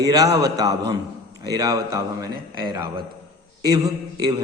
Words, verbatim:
ऐरावताभम, ऐरावताभम यानी ऐरावत। इभ, इभ